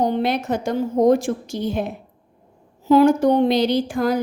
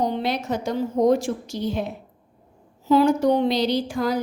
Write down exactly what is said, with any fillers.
ਹੋਮੇ ਖਤਮ ਹੋ ਚੁੱਕੀ ਹੈ। ਹੁਣ ਤੂੰ ਮੇਰੀ ਥਾਂ